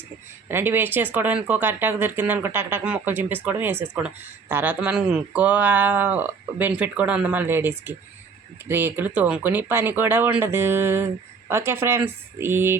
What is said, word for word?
ఇలాంటి వేస్ట్ చేసుకోవడం ఇంకో కరెక్ట్గా దొరికింది అనుకో టక్ టక్ ముక్కలు చింపేసుకోవడం వేసేసుకోవడం. తర్వాత మనకు ఇంకో బెనిఫిట్ కూడా ఉంది మన లేడీస్కి, రేకులు తోముకుని పని కూడా ఉండదు. ఓకే ఫ్రెండ్స్, ఈ